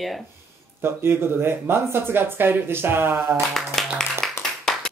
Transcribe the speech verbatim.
ということで、万冊が使えるでした。